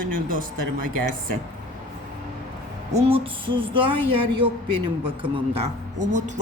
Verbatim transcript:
gönül dostlarıma gelsin. Umutsuzluğa yer yok benim bakımımda. Umut var.